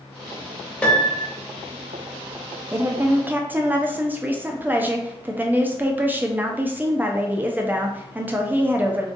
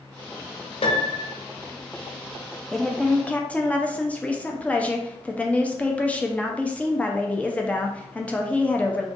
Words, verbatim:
It had been Captain Levison's recent pleasure that the newspaper should not be seen by Lady Isabel until he had overlooked